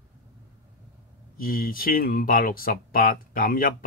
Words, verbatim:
二千五百六十八減一百。